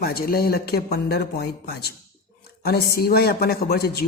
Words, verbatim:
પાંચ એટલે અહીં લખીએ પંદર પોઈન્ટ પાંચ અને સિવાય આપણને ખબર છે